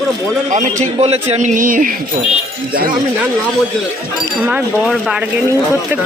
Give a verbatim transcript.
আমি ঠিক বলেছি, আমি নিয়ে আমি না না বলছি। আমার বর বার্গেনিং করতে